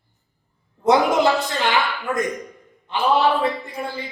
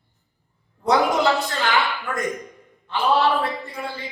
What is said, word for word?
ಒಂದು ಲಕ್ಷಣ ನೋಡಿ, ಹಲವಾರು ವ್ಯಕ್ತಿಗಳಲ್ಲಿ